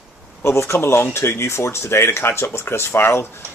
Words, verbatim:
Well, we've come along to New Forge today to catch up with Chris Farrell.